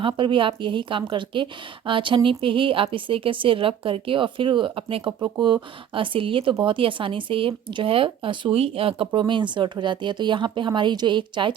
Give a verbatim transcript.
यहाँ पर भी आप यही काम करके छन्नी पे ही आप इस तरीके से रब करके और फिर अपने कपड़ों को सिलिए तो बहुत ही आसानी से ये जो है सुई कपड़ों में इंसर्ट हो जाती है। तो यहाँ पे हमारी जो एक चाय